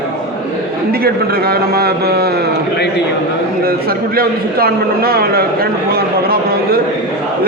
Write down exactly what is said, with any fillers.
Indicate பண்ணுறதுக்காக நம்ம இப்போ லைட்டிங் இந்த சர்க்யூட்லேயே வந்து சுவிட்ச் ஆன் பண்ணோம்னா அதில் கரண்ட் போகலான்னு பார்க்குறோம். அப்புறம் வந்து